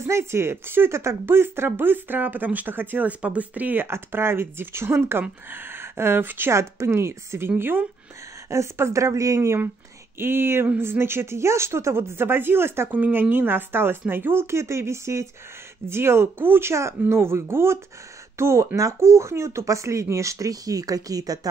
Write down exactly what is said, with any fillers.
Знаете, все это так быстро-быстро, потому что хотелось побыстрее отправить девчонкам в чат пни свинью с поздравлением. И, значит, я что-то вот завозилась, так у меня Нина осталась на елке этой висеть, дел куча, Новый год, то на кухню, то последние штрихи какие-то там.